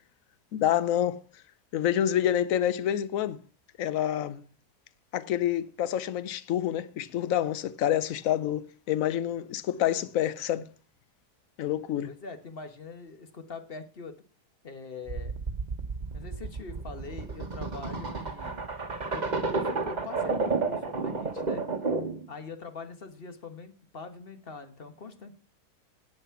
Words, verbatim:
Dá não. Eu vejo uns vídeos na internet de vez em quando. Ela. Aquele que o pessoal chama de esturro, né? O esturro da onça. O cara é assustador. Eu imagino escutar isso perto, sabe? É loucura. Pois é, tu imagina escutar perto que outro. É... Não sei se eu te falei, eu trabalho. Eu passei por isso, né? Aí eu trabalho nessas vias pavimentadas, então constante.